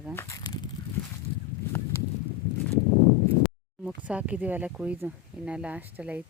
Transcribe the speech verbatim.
ಮುಗ್ಸಾಕಿದ್ದೀವಲ್ಲ ಕುಯ್ದು ಇನ್ನು ಲಾಸ್ಟಲ್ಲಿ ಐತೆ.